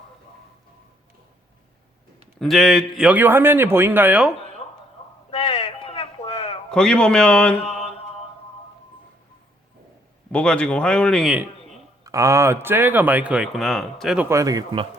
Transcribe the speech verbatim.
이제 여기 화면이 보인가요? 네, 화면 보여요. 거기 보면 뭐가 지금 화이올링이 아, 쟤가 마이크가 있구나. 쟤도 꺼야 되겠구나.